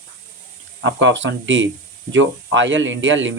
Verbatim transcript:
आपका option D जो oil India limited